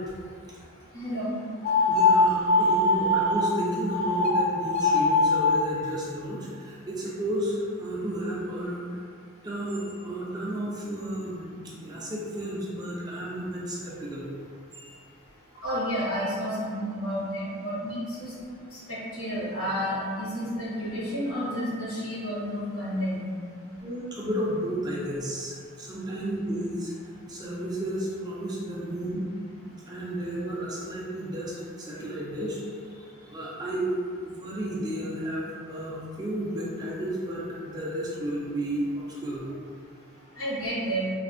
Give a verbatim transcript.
Hello. Yeah, you know, I was thinking about that new streaming service that just launched. It's supposed uh, to have a ton, a ton of uh, classic films, but I'm a bit skeptical. Oh yeah, I saw something about that. What makes you s- spectral? Uh, is it the duration or just the sheer volume of content? Mm, a bit of both, I guess. Sometimes these services promise the moon and deliver a slightly dust satellite dish. Uh, I worry they'll have a few big titles, but the rest will be obscure. I get that.